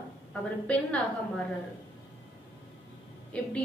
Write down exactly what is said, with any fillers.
அவர் பெண்ணாக மாறாரு. எப்படி